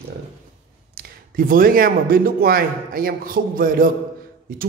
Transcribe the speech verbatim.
Đấy. Thì với anh em ở bên nước ngoài anh em không về được thì